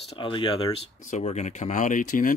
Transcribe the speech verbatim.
all the others. So we're going to come out eighteen inches.